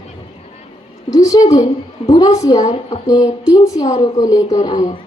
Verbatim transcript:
दूसरे दिन बूढ़ा सियार अपने तीन सियारों को लेकर आया।